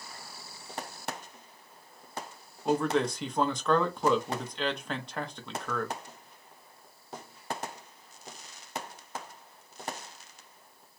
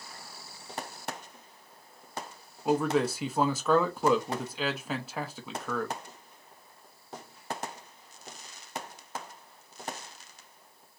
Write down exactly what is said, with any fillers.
Over this, he flung a scarlet cloak with its edge fantastically curved.